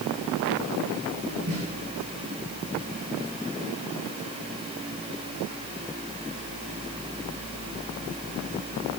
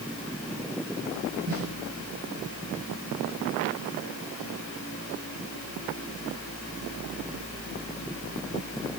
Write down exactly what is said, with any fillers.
(no speech)